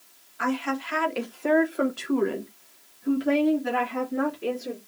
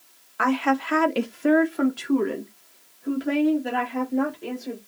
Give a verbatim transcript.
I have had a third from Turin, complaining that I have not answered